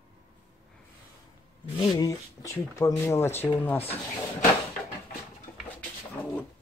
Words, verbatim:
Ну и чуть по мелочи у нас вот